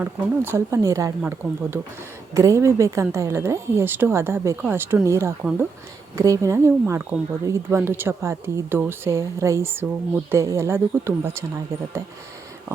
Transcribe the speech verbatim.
ಮಾಡಿಕೊಂಡು ಒಂದು ಸ್ವಲ್ಪ ನೀರು ಆ್ಯಡ್ ಮಾಡ್ಕೊಬೋದು. ಗ್ರೇವಿ ಬೇಕಂತ ಹೇಳಿದ್ರೆ ಎಷ್ಟು ಹದ ಬೇಕೋ ಅಷ್ಟು ನೀರು ಹಾಕ್ಕೊಂಡು ಗ್ರೇವಿನ ನೀವು ಮಾಡ್ಕೊಬೋದು. ಇದು ಒಂದು ಚಪಾತಿ, ದೋಸೆ, ರೈಸು, ಮುದ್ದೆ ಎಲ್ಲದಕ್ಕೂ ತುಂಬ ಚೆನ್ನಾಗಿರುತ್ತೆ.